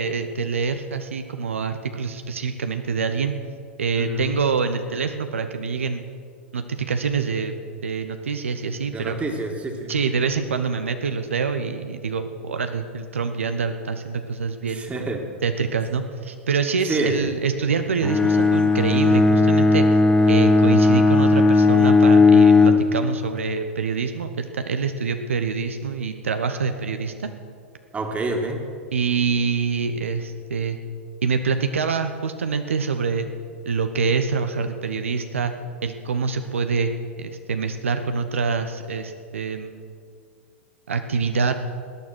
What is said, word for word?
de, de leer así como artículos específicamente de alguien. Eh, Mm, tengo en el teléfono para que me lleguen notificaciones de, de noticias y así, de pero noticias, sí, sí. sí, de vez en cuando me meto y los leo y, y digo, órale, el Trump ya anda haciendo cosas bien tétricas, ¿no? Pero sí es el Sí, estudiar periodismo es algo increíble. Justamente eh, coincidí con otra persona para, y platicamos sobre periodismo. Él, ta- él estudió periodismo y trabaja de periodista. ok, ok. Y, este, y me platicaba justamente sobre lo que es trabajar de periodista, el cómo se puede este, mezclar con otras este, actividad